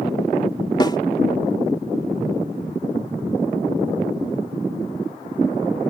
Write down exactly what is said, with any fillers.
(no speech)